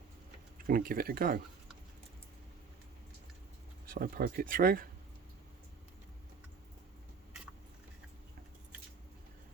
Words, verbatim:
I'm going to give it a go. So I poke it through.